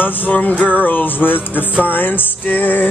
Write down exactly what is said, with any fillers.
Muslim girls with defiant stares.